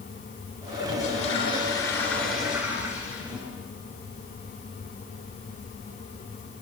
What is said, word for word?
(no speech)